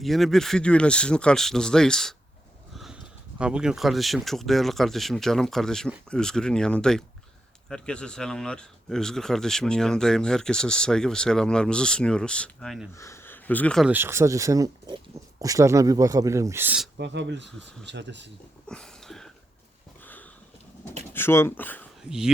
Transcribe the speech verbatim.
Yeni bir video ile sizin karşınızdayız. Ha, bugün kardeşim, çok değerli kardeşim, canım kardeşim Özgür'ün yanındayım. Herkese selamlar. Özgür kardeşimin yanındayım. Herkese saygı ve selamlarımızı sunuyoruz. Aynen. Özgür kardeş, kısaca senin kuşlarına bir bakabilir miyiz? Bakabilirsiniz, müsaade sizin. Şu an